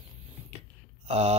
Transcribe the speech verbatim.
Uh,